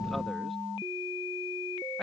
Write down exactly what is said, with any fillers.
others